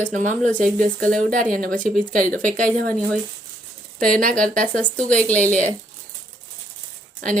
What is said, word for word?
દિવસનો મામલો છે, એક દિવસ કલર ઉડાડી અને પછી પિચકારી તો ફેંકાઈ જવાની હોય, તો એના કરતાં સસ્તું કંઈક લઈ લે અને